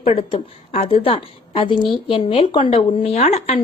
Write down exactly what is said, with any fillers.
ஏற்படுத்தும். அதுதான் அது நீ என் மேல் கொண்ட உண்மையான அன்பு.